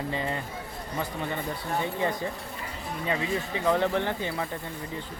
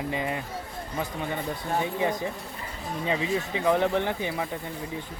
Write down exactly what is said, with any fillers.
અને મસ્ત મજાના દર્શન થઈ ગયા છે. અહીંયા વિડીયો શૂટિંગ અવેલેબલ નથી, એ માટે થઈને વિડીયો શૂટ